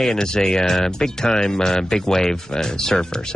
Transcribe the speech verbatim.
and is a uh, big-time, uh, big-wave uh, surfer. So